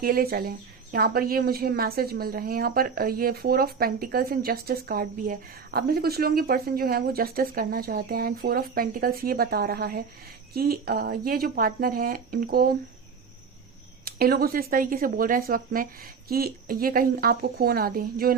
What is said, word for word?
अकेले चलें। यहाँ पर ये मुझे मैसेज मिल रहे हैं। यहाँ पर ये four of pentacles and justice card भी है। आप में से कुछ लोगों की पर्सन जो है वो जस्टिस करना चाहते हैं, एंड फोर ऑफ पेंटिकल्स ये बता रहा है कि ये जो पार्टनर है इनको ये लोगों से इस तरीके से बोल रहे हैं इस वक्त में कि ये कहीं आपको खो ना दें। जो